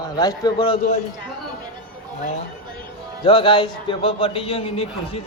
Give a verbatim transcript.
Last paper હતું આજે. હા જો ગાઈસ પેપર પટી ગયું એની ખુશી